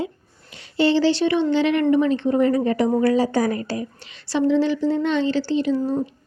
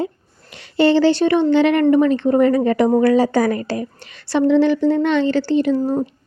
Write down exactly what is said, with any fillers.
ഏകദേശം ഒരു ഒന്നര രണ്ട് മണിക്കൂർ വേണം കേട്ടോ മുകളിലെത്താനായിട്ട്. സമുദ്രനിരപ്പിൽ നിന്ന് ആയിരത്തി ഇരുന്നൂറ്റി